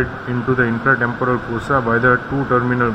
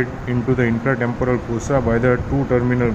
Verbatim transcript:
into the intratemporal fossa by the two terminal